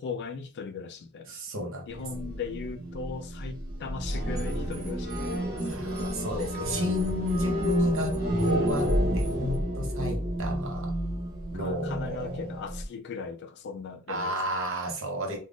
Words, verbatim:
郊外に一人暮らしみたいな。そうなんです。日本で言うと埼玉市ぐらいに一人暮らしみたいな。そうですね。新宿に学校あってほんと埼玉の神奈川県の厚木くらいとかそんな。ああ、そうで